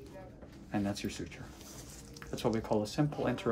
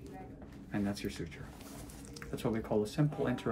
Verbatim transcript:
And that's your suture. That's what we call a simple interruption.